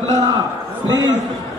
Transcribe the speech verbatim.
Please.